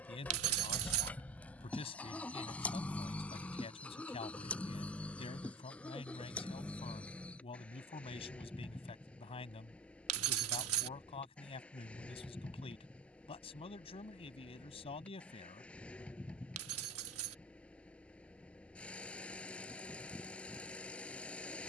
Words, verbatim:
The interesting onslaught participated in at some points by detachments of cavalry, and there the front line ranks held firm while the new formation was being effected behind them. It was about four o'clock in the afternoon when this was complete, but some other German aviators saw the affair